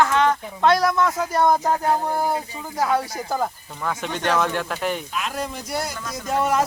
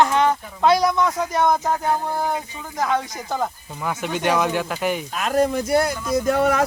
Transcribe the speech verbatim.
हा पहिला मासा देवाचा, त्यामुळे सोडून द्या हा विषय. चला मासा बी देवाला देता काय? अरे म्हणजे ते देवाला